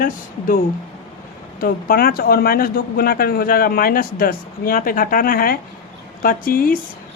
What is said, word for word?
Minus दो, तो पाँच और माइनस दो को गुना करके हो जाएगा माइनस दस। अब यहाँ पे घटाना है पच्चीस